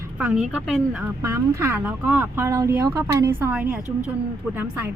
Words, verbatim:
ฝั่งนี้ก็เป็นปั๊มค่ะแล้วก็พอเราเลี้ยวเข้าไปในซอยเนี่ยชุมชนกุดน้ำใส